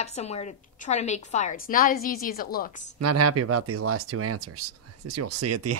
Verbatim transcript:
somewhere to try to make fire. It's not as easy as it looks. Not happy about these last two answers, as you'll see at the